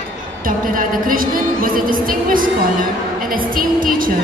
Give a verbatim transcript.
Doctor Radhakrishnan was a distinguished scholar and esteemed teacher